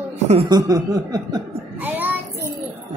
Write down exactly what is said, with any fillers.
I love chili.